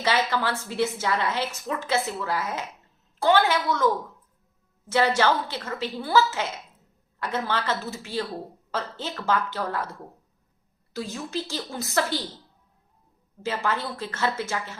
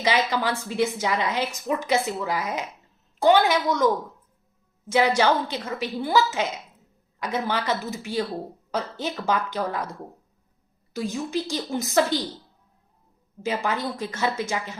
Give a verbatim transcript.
गाय का मांस विदेश जा रहा है, एक्सपोर्ट कैसे हो रहा है, कौन है वो लोग? जरा जाओ उनके घरों पे, हिम्मत है अगर माँ का दूध पिए हो और एक बाप की औलाद हो तो यूपी के उन सभी व्यापारियों के घर पे जाके